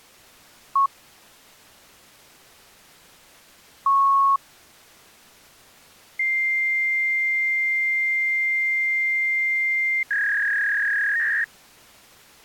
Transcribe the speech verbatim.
(no speech)